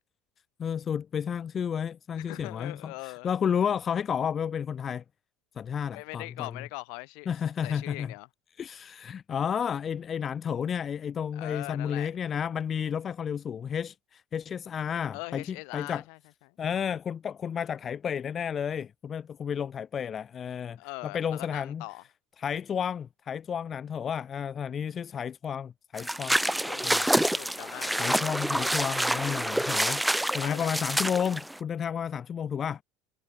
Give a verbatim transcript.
เออสูตรไปสร้างชื่อไว้สร้างชื่อเสียงไว้เขาเออแล้วคุณรู้ว่าเขาให้กรอกว่าเป็นคนไทยสัญชาติอะไม่ไม่ได้ตอนตอน กรอกไม่ได้กรอกเขาให้ชื่อใส่ชื่ออย่างเดียว อ๋อไอไอหนานโถเนี่ยไอไอตรงเออไอซันมูนเลนั่นแหละกเนี่ยนะมันมีรถไฟความเร็วสูง H เอช เอส อาร์ เออ ไปที่ไปจาก เอช เอส อาร์ ใช่ใช่ใช่เออคุณคุณมาจากไถเป่ยแน่ๆเลยคุณไปคุณไปลงไถเป่ยแหละเออเออแล้วไปลแล้วก็งสถานนั่งต่อไถจวงไถจวงหนานโถอ่ะอ่าสถานีชื่อไถจวงไถจวงอืม ถูกจำได้ไถจวงไถจวงอ่าหนานโถใช่ไหมประมาณสามชั่วโมงคุณเดินทางประมาณสามชั่วโมงถูกป่ะ